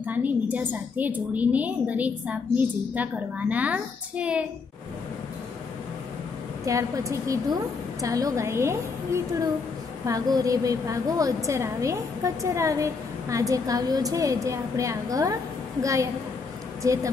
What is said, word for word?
પોતાની બીજા સાથે જોડીને દરેક સાપને જીવતા કરવાના છે। ત્યાર પછી કીધું ચાલો ગાઈએ ગીતડું। ભાગો રે ભાઈ ભાગો, અચ્છર આવે કચ્છર આવે। આ જે કાવ્યો છે જે આપણે આગળ ગાયા, જે